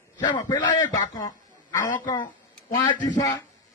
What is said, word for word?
ṣé mọ̀ pé láyé ìgbà kan àwọn kan wọ́n á dífá